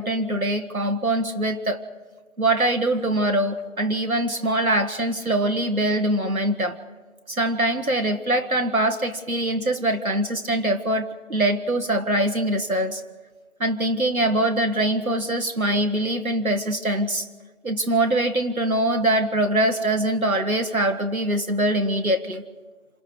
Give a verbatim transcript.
Content today compounds with what I do tomorrow, and even small actions slowly build momentum. Sometimes I reflect on past experiences where consistent effort led to surprising results. And thinking about that reinforces my belief in persistence. It's motivating to know that progress doesn't always have to be visible immediately.